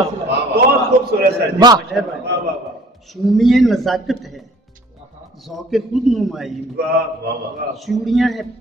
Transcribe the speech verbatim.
बहुत खूबसूरत सर। वाह वाह वाह। शूमिये नज़ाकत है, ज़ौक़े खुद नुमाई, चूड़ियाँ है